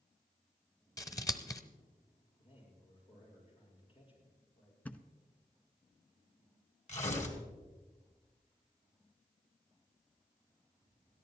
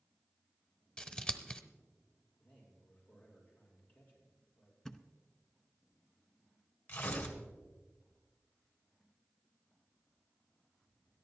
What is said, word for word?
They were forever trying to catch me, but